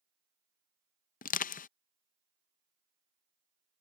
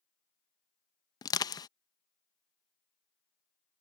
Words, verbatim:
(no speech)